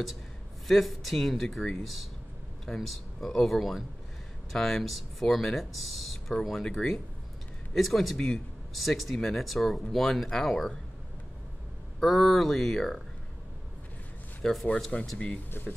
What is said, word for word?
It's fifteen degrees times uh, over one times four minutes per one degree. It's going to be sixty minutes or one hour earlier. Therefore, it's going to be, if it's